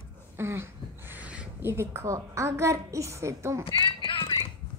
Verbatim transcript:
ये देखो, अगर इससे तुम